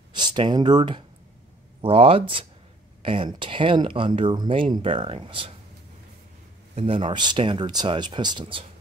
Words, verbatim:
standard rods and ten under main bearings, and then our standard size pistons.